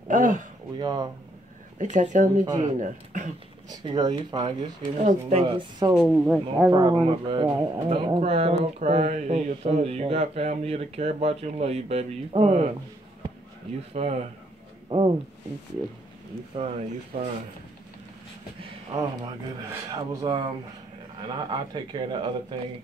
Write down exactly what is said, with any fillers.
We, oh. we all... It's at Medina. Girl, you fine. Just give me oh, some thank love. you so much. Don't I don't want to cry. Don't, don't cry, don't, don't cry. You, told you, you got family here to care about you and love you, baby. You fine. Oh. You fine. Oh, thank you. You fine. You fine. Oh, my goodness. I was, um... And I, I'll take care of that other thing